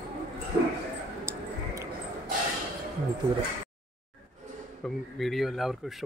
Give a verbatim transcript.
ഇപ്പം വീഡിയോ എല്ലാവർക്കും ഇഷ്ടം